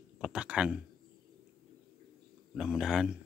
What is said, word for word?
kotakan. Mudah-mudahan